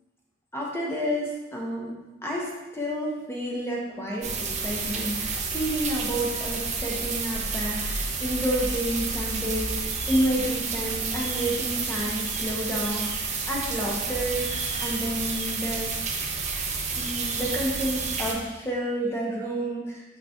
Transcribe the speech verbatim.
After this, um, I still feel a quiet excitement thinking about uh, setting up uh, indoor games Sunday, inviting friends and making time slow down at laughter and then the, mm, the cousins uh, fill the room